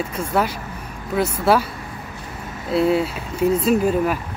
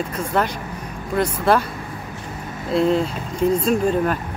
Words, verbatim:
Evet kızlar, burası da e, denizin bölümü.